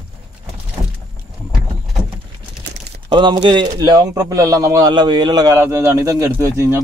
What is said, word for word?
അപ്പോൾ നമുക്ക് ലോങ് ട്രിപ്പിലെല്ലാം നമുക്ക് നല്ല വെയിലുള്ള കാലാവസ്ഥയാണ് ഇതൊക്കെ എടുത്തു വെച്ച് കഴിഞ്ഞാൽ